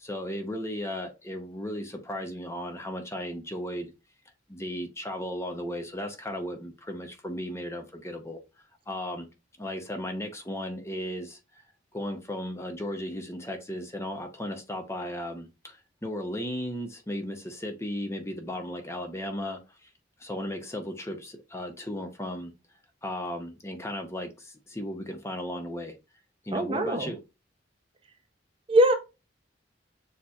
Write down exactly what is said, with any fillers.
So it really uh, it really surprised me on how much I enjoyed the travel along the way. So that's kind of what pretty much for me made it unforgettable. Um, like I said, my next one is going from uh, Georgia, Houston, Texas, and I'll, I plan to stop by um, New Orleans, maybe Mississippi, maybe the bottom of like Alabama. So I want to make several trips uh, to and from, um, and kind of like s- see what we can find along the way. You Oh know, what about wow. you? Yeah,